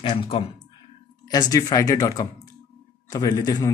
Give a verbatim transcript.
am com SD Friday dot कम तपाईहरुले देख्नु